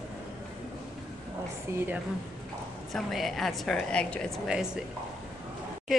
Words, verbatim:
I'll see them. Somebody asked her actress, where is it? Okay.